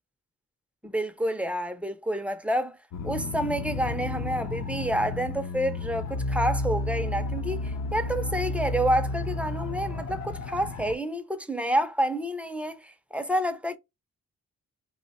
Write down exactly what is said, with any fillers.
बिल्कुल यार, बिल्कुल मतलब उस समय के गाने हमें अभी भी याद हैं तो फिर कुछ खास होगा ही ना, क्योंकि यार तुम सही कह रहे हो, आजकल के गानों में मतलब कुछ खास है ही नहीं, कुछ नयापन ही नहीं है। ऐसा लगता है